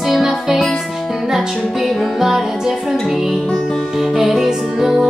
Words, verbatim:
see my face, and that should be reminded different me. It isn't no